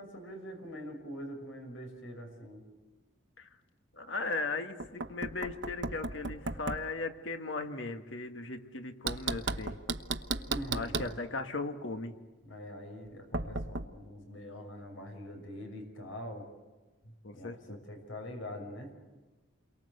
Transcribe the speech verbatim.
Sobreviver comendo coisa, comendo besteira assim. Ah, é, aí se comer besteira, que é o que ele sai, aí é porque morre mesmo, porque do jeito que ele come, meu filho. Hum. Acho que até cachorro come. Mas aí acontece uns B O lá na barriga dele e tal. Com certeza. Você tem que estar ligado, né?